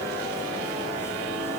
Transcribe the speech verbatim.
(no speech)